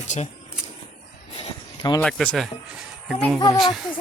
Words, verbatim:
আচ্ছা, কেমন লাগতেছে? একদম